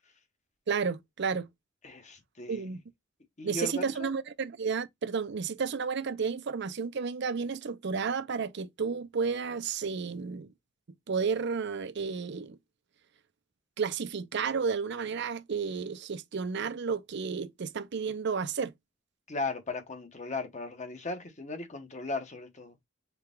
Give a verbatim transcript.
claro, claro. Sí. Este, y yo Necesitas una organizo. buena cantidad, perdón, necesitas una buena cantidad de información que venga bien estructurada para que tú puedas em, poder eh, clasificar o de alguna manera eh, gestionar lo que te están pidiendo hacer. Claro, para controlar, para organizar, gestionar y controlar sobre todo.